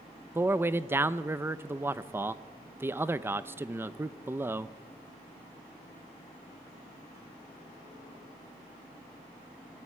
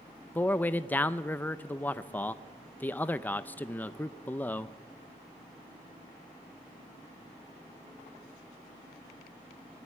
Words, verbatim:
Thor waded down the river to the waterfall. The other gods stood in a group below.